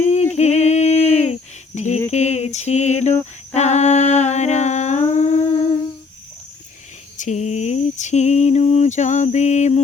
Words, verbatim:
মেঘে ঢেকেছিল তারা, চেয়েছিনু যবে